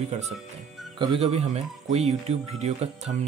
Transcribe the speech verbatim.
भी कर सकते हैं। कभी कभी हमें कोई यूट्यूब वीडियो का थंबनेल